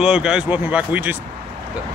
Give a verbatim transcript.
Hello guys, welcome back. We just